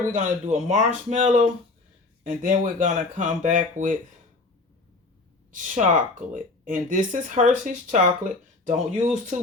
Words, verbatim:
We're going to do a marshmallow, and then we're going to come back with chocolate. And this is Hershey's chocolate. Don't use too